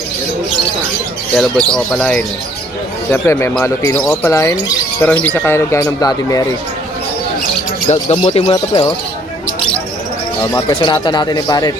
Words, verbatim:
Yellow Bulls Opaline. Siyempre, may mga Lutino Opaline, pero hindi siya kaya ng Bloody Mary. Gamutin mo na ito, pre, oh. Uh, mga personata natin ni pare,